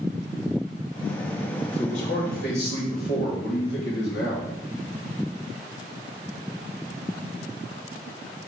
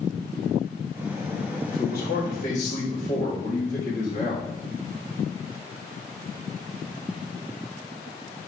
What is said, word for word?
If it was hard to face sleep before, what do you think it is now?